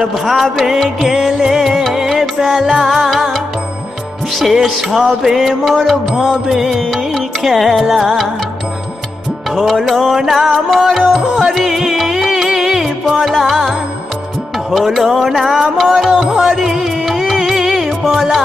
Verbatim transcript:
ভাবে গেলে বেলা শেষ হবে মোর ভবে খেলা হলো না মোর হরি বলা হলো না মোর হরি বলা।